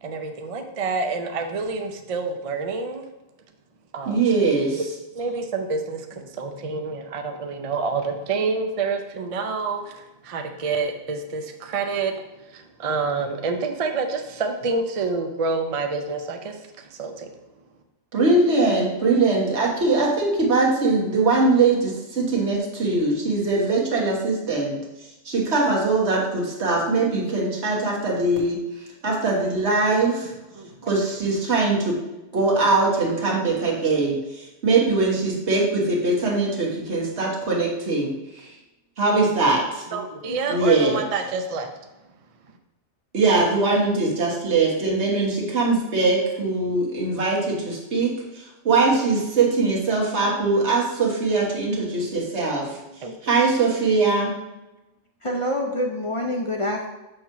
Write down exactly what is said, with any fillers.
and everything like that. And I really am still learning. Um, yes. Maybe some business consulting. I don't really know all the things there is to know, how to get business credit, um, and things like that. Just something to grow my business. So I guess consulting. Brilliant, brilliant. Aki, I think Kibati, the one lady sitting next to you, she's a virtual assistant. She covers all that good stuff. Maybe you can chat after the after the live, because she's trying to go out and come back again. Maybe when she's back with a better network, you can start connecting. How is that? Yeah, or the Yeah. one that just left. Yeah, the one who is just left. And then when she comes back, we'll invite her to speak. While she's setting herself up, we'll ask Sophia to introduce herself. Hi, Sophia. Hello, good morning, good afternoon.